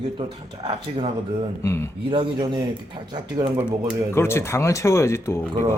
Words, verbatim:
이게 또 달짝지근하거든. 음. 일하기 전에 달짝지근한 걸 먹어줘야 돼. 그렇지, 당을 채워야지 또. 우리가.